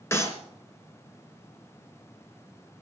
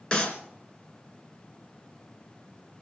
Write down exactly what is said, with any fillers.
(no speech)